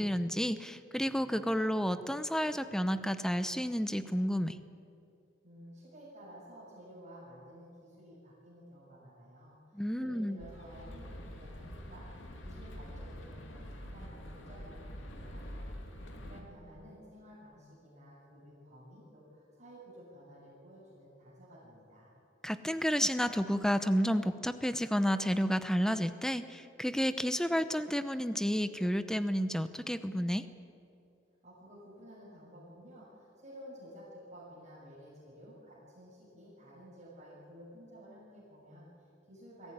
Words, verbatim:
이런지, 그리고 그걸로 어떤 사회적 변화까지 알 수 있는지 궁금해. 음, 시대에 따라서 재료와 만드는 기술이 바뀌는 경우가 많아요. 예를 음, 들어서 한국 국내 청소가 기술 발전으로 이루어졌던 구체적인 예가 있어요. 이런 변화는 생활 방식이나 교육 범위 또 사회 구조 변화를 보여주는 단서가 됩니다. 같은 그릇이나 도구가 점점 복잡해지거나 재료가 달라질 때 그게 기술 발전 때문인지 교류 때문인지 어떻게 구분해? 어, 그걸 구분하는 방법은요, 새로운 제작 기법이나 외래 재료, 같은 시기 다른 지역과의 구름 흔적을 함께 보면 기술 발